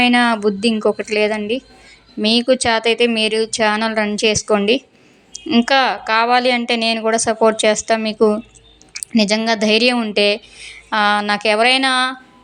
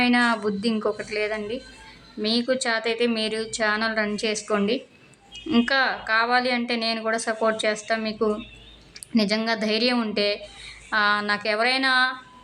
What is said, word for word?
అయినా బుద్ధి ఇంకొకటి లేదండి. మీకు చేత అయితే మీరు ఛానల్ రన్ చేసుకోండి. ఇంకా కావాలి అంటే నేను కూడా సపోర్ట్ చేస్తాను. మీకు నిజంగా ధైర్యం ఉంటే నాకు ఎవరైనా